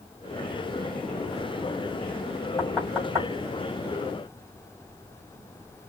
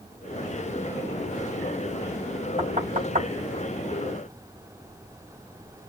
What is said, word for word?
(no speech)